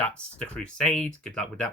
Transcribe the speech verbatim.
that's the Crusade. Good luck with that.